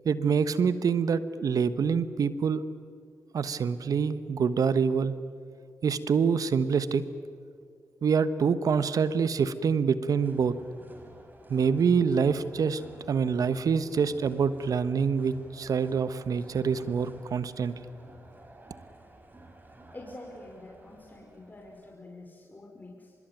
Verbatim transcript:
It makes me think that labeling people are simply good or evil is too simplistic. We are too constantly shifting between both. Maybe life just, I mean, life is just about learning which side of nature is more constantly. Exactly, and that constant interest is what makes